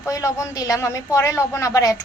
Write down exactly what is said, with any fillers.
ওই লবণ দিলাম, আমি পরে লবণ আবার অ্যাড